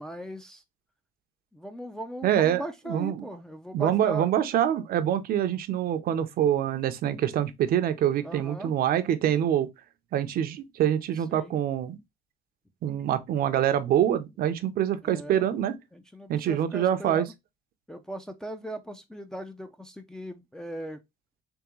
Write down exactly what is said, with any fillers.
Mas vamos, vamos, vamos É, é, baixar aí, vamos, pô. Eu vou vamos, ba- baixar. vamos baixar. É bom que a gente, no, quando for nessa né, questão de P T, né, que eu vi que tem muito Aham, no Aika e tem no WoW, a gente, se a gente juntar sim. com uma, uma galera boa, a gente não precisa ficar É, esperando, né? a gente não A gente precisa junto ficar já esperando. faz. Eu posso até ver a possibilidade de eu conseguir é,